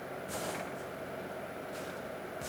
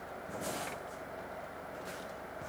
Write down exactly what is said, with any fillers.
(no speech)